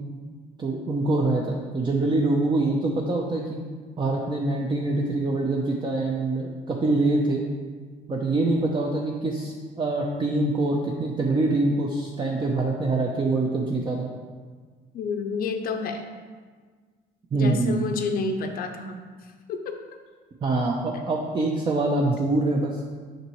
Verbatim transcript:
तो उनको हराया था। तो जनरली लोगों को ये तो पता होता है कि भारत ने नाइनटीन एटी थ्री का वर्ल्ड कप जीता है एंड कपिल देव थे, बट ये नहीं पता होता कि किस टीम को और कितनी तगड़ी टीम को उस टाइम पे भारत ने हरा के वर्ल्ड कप जीता था। हम्म, ये तो है, जैसे हम्म मुझे नहीं पता था। हाँ, अब अब एक सवाल आप दूर है बस।